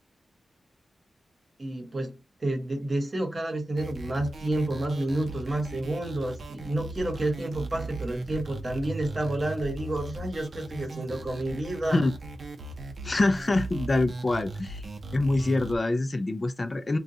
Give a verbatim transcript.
y pues de- de- deseo cada vez tener más tiempo, más minutos, más segundos, y no quiero que el tiempo pase, pero el tiempo también está volando y digo, rayos, ¿qué estoy haciendo con mi vida? Tal cual. Es muy cierto, a veces el tiempo es tan... re-